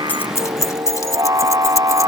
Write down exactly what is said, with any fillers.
(no speech)